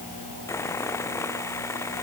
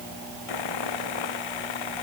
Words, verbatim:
(no speech)